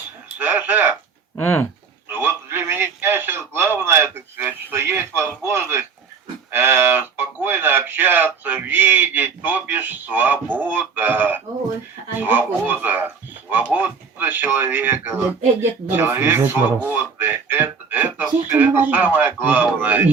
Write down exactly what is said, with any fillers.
Саша, mm. вот для меня сейчас главное, так сказать, что есть возможность э, спокойно общаться, видеть, то бишь свобода. Ой, свобода. Свобода человека. Человек свободный. Это, это, это самое главное.